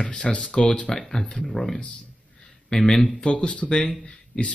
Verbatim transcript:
Results Coach by Anthony Robbins. My main focus today is